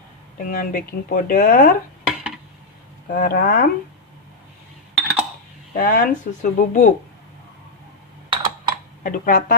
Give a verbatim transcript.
dengan baking powder, garam, dan susu bubuk. Aduk rata